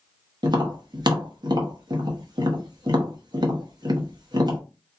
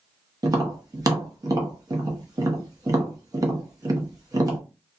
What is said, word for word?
(no speech)